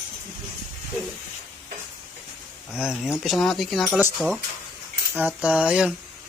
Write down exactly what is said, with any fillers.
Ayan, yung umpisa na natin kinakalas to. At uh, ayun,